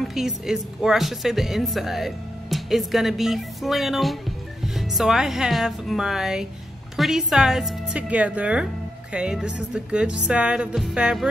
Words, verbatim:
piece is, or I should say the inside, is gonna be flannel. So I have my pretty sides together. Okay, this is the good side of the fabric.